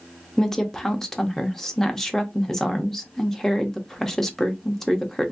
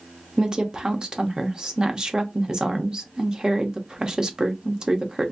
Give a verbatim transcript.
Mitya pounced on her, snatched her up in his arms, and carried the precious burden through the curtains.